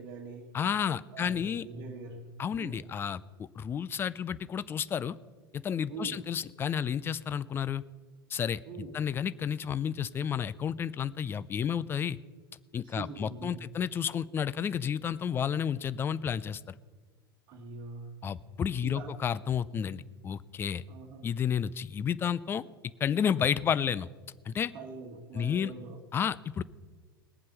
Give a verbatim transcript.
ఆ! కానీ అవునండి. ఆహ్, పు రూల్స్ ఆటిలి బట్టి కూడా చూస్తారు. ఇతను నిర్దోషి అని తెలుస్తుంది. కానీ ఆళ్ళేం చేస్తారనుకున్నారు? సరే ఇతన్ని గాని ఇక్కడి నుంచి పంపించేస్తే మన అకౌంటెంట్లంతా ఎవ్ ఏమవుతాయి? ఇంకా మొత్తం అంతా ఇతనే చూసుకుంటున్నాడు కదా! ఇంక జీవితాంతం వాళ్ళనే ఉంచేద్దాం అని ప్లాన్ చేస్తారు. అప్పుడు హీరోకొక అర్థమవుతుందండి. ఓకే. ఇది నేను జీవితాంతం ఇక్కడి నుండి నేను బయట పడలేను. అంటే నేను ఆ! ఇప్పుడు